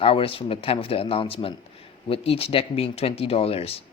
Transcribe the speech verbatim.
hours from the time of the announcement, with each deck being twenty dollars.